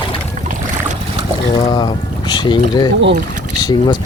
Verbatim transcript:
wow শিং রে, শিং মাছ